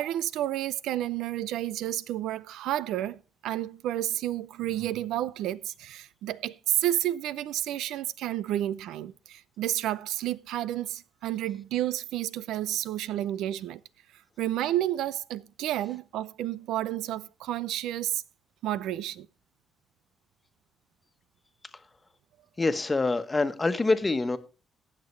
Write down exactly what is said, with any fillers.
Sharing stories can energize us to work harder and pursue creative outlets. The excessive viewing sessions can drain time, disrupt sleep patterns, and reduce face-to-face social engagement, reminding us again of importance of conscious moderation. Yes, uh, and ultimately, you know.